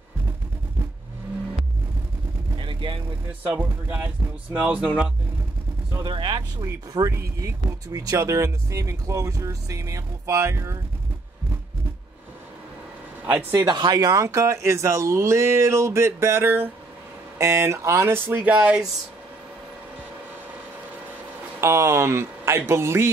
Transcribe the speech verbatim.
And again, with this subwoofer, guys, no smells, no nothing. So they're actually pretty equal to each other in the same enclosure, same amplifier. I'd say the Hyanka is a little bit better. And honestly, guys, um, I believe